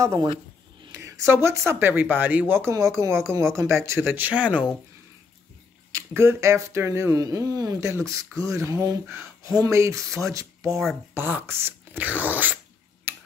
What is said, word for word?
Other one. So what's up, everybody? Welcome, welcome, welcome, welcome back to the channel. Good afternoon. Mmm, that looks good. Home, homemade fudge bar box.